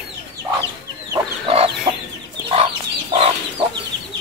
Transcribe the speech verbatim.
(no speech)